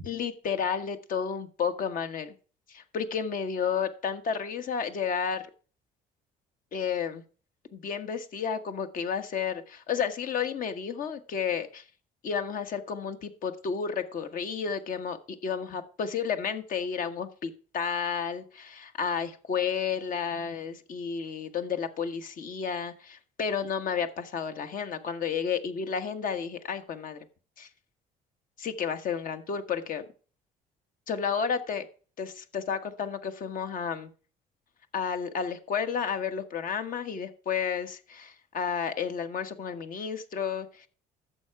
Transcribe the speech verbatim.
Literal de todo un poco, Emanuel, porque me dio tanta risa llegar eh, bien vestida, como que iba a ser, o sea, sí, Lori me dijo que íbamos a hacer como un tipo tour recorrido, y que íbamos, í- íbamos a posiblemente ir a un hospital, a escuelas y donde la policía, pero no me había pasado la agenda. Cuando llegué y vi la agenda dije, ay, jue madre, sí que va a ser un gran tour porque solo ahora te, te, te estaba contando que fuimos a al- a la escuela a ver los programas y después ah, el almuerzo con el ministro.